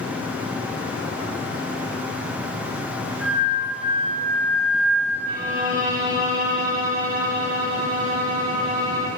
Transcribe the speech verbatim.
(no speech)